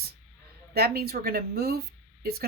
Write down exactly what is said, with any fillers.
That means we're going to move, it's going